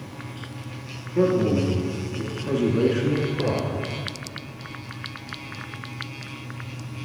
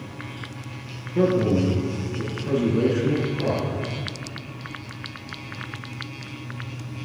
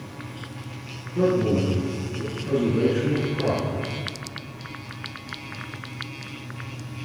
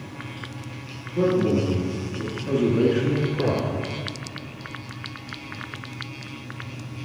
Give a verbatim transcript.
Preservation of property.